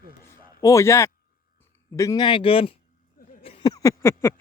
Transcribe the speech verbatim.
โอ้ยากดึงง่ายเกิน